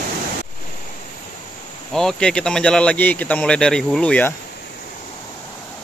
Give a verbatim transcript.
Oke, kita menjalar lagi, kita mulai dari hulu ya.